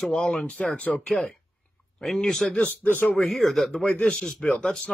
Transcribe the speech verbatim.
so all understand it's okay. And you say this, this over here, that the way this is built, that's not